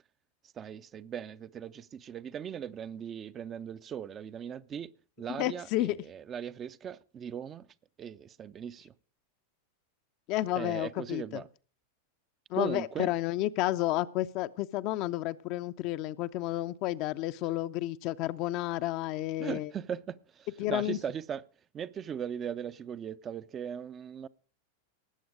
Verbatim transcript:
stai stai bene, te te la gestisci. Le vitamine le prendi prendendo il sole, la vitamina D, Eh l'aria, sì. e l'aria fresca di Roma e stai benissimo. Eh vabbè, È, ho è così che capito. va. Vabbè, però Comunque, in ogni caso a questa, questa donna dovrai pure nutrirla in qualche modo, non puoi darle solo gricia, carbonara e, e no, ci tiramisù. sta, ci sta. Mi è piaciuta l'idea della cicorietta perché è una